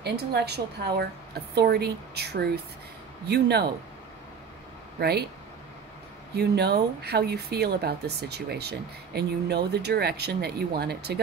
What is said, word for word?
Intellectual power, authority, truth. You know, right? You know how you feel about the situation, and you know the direction that you want it to go.